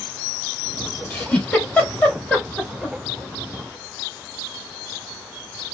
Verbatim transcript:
(no speech)